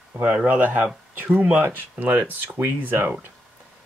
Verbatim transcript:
would I rather have too much and let it squeeze out,